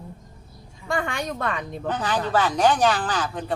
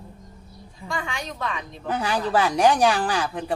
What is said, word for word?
มาหาอยู่บ้านนี่บ่มาหาอยู่บ้านแล้วย่างมาเพิ่น